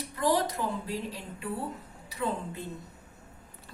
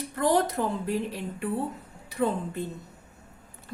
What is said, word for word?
prothrombin into thrombin.